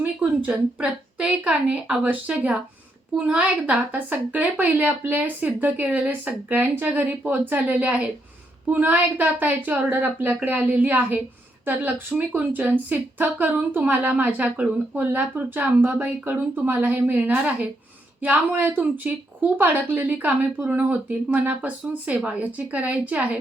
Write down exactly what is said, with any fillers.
लक्ष्मीकुंचन प्रत्येकाने अवश्य घ्या. पुन्हा एकदा आता सगळे पहिले आपले सिद्ध केलेले सगळ्यांच्या घरी पोच झालेले आहेत. पुन्हा एकदा आता याची ऑर्डर आपल्याकडे आलेली आहे. तर लक्ष्मीकुंचन सिद्ध करून तुम्हाला माझ्याकडून कोल्हापूरच्या अंबाबाईकडून तुम्हाला हे मिळणार आहे. यामुळे तुमची खूप अडकलेली कामे पूर्ण होतील. मनापासून सेवा याची करायची आहे.